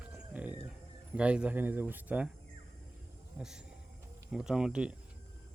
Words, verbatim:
guys দেখেন এই যে অবস্থা মোটামুটি